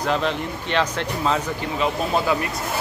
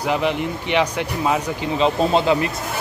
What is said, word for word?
Isabelino, que é a Sete Mares aqui no Galpão Moda Mix.